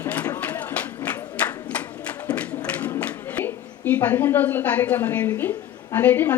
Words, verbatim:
ఈ పదిహేను రోజుల కార్యక్రమం అనేది అనేది